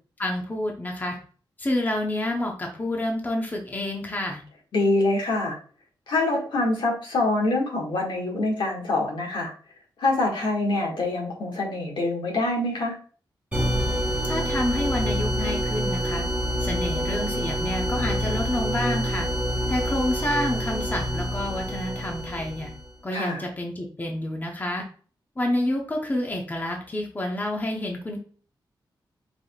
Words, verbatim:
ฟังพูดนะคะสื่อเหล่านี้เหมาะกับผู้เริ่มต้นฝึกเองค่ะ ดีเลยค่ะ ถ้าลดความซับซ้อนเรื่องของวรรณยุกต์ในการสอนนะคะภาษาไทยเนี่ยจะยังคงเสน่ห์เดิมไว้ได้ไหมคะถ้าทำให้วรรณยุกต์ง่ายขึ้นนะคะเสน่ห์เรื่องเสียงเนี่ยก็อาจจะลดลงบ้างค่ะแต่โครงสร้างคำศัพท์แล้วก็วัฒนธรรมไทยเนี่ยก็ยัค่ะงจะเป็นจุดเด่นอยู่นะคะวรรณยุกต์ก็คือเอกลักษณ์ที่ควรเล่าให้เห็นคุณ